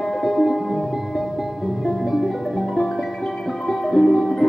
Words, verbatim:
(no speech)